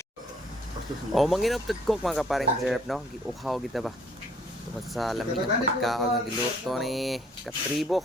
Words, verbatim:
O manginop tagkok mga kaparing jerp no, giuhaw gid ba. Tungod sa lamig ng pagkaon nga giluto ni Katribo.